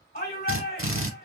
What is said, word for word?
Are you ready?